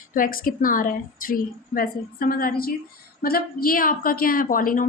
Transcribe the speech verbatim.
तो एक्स कितना आ रहा है थ्री। वैसे समझ आ रही चीज़, मतलब ये आपका क्या है पॉलीनॉमियल